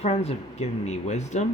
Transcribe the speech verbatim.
Friends have given me wisdom.